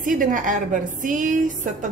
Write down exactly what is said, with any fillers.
dengan air bersih setengah